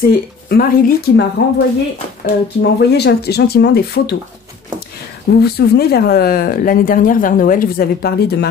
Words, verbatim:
C'est Marie-Lie qui m'a renvoyé, euh, qui m'a envoyé gentiment des photos. Vous vous souvenez, vers euh, l'année dernière, vers Noël, je vous avais parlé de Marie